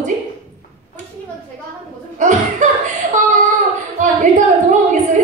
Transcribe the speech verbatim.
뭐지? 꼴찌면 제가 하는 거죠? 아, 아, 일단은 돌아보겠습니다.